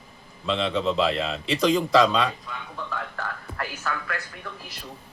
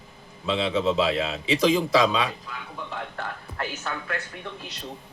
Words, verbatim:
mga kababayan. Ito yung tama. Kung babanta ay isang press freedom issue